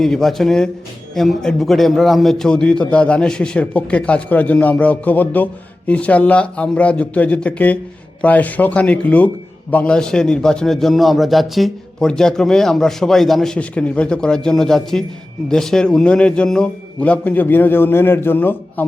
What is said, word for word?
নির্বাচনে অ্যাডভোকেট ইমরান আহমেদ চৌধুরী তথা ধানের শীষের পক্ষে কাজ করার জন্য আমরা ঐক্যবদ্ধ। ইনশাআল্লাহ আমরা যুক্তরাজ্য থেকে প্রায় শখানিক লোক বাংলাদেশে নির্বাচনের জন্য আমরা যাচ্ছি। পর্যায়ক্রমে আমরা সবাই ধানের শীষকে নির্বাচিত করার জন্য যাচ্ছি। দেশের উন্নয়নের জন্য, গোলাপগঞ্জ বিএনপির উন্নয়নের জন্য